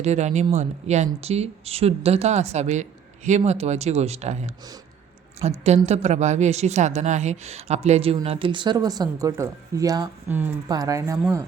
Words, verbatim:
शरीर आणि मन यांची शुद्धता असावी हे महत्त्वाची गोष्ट आहे. अत्यंत प्रभावी अशी साधना आहे. आपल्या जीवनातील सर्व संकट या पारायणामुळं